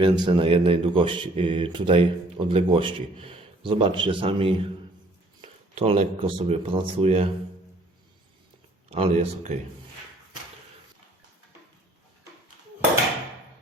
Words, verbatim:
więcej na jednej długości, tutaj odległości. Zobaczcie sami, to lekko sobie pracuje, ale jest ok.